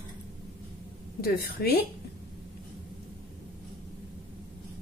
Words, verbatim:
de fruits.